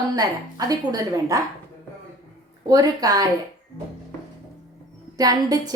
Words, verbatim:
ഒന്നര, അതിൽ കൂടുതൽ വേണ്ട. ഒരു കായ, രണ്ട്